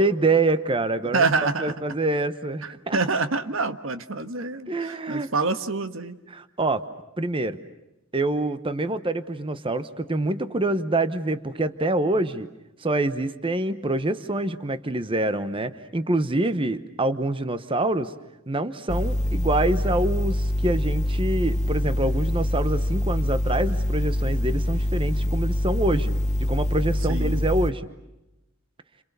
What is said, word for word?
ideia, cara. Agora não posso fazer essa. Não, pode fazer. Mas fala suas aí. Ó, primeiro, eu também voltaria para os dinossauros, porque eu tenho muita curiosidade de ver, porque até hoje só existem projeções de como é que eles eram, né? Inclusive, alguns dinossauros não são iguais aos que a gente... Por exemplo, alguns dinossauros há cinco anos atrás, as projeções deles são diferentes de como eles são hoje, de como a projeção Sim. deles é hoje.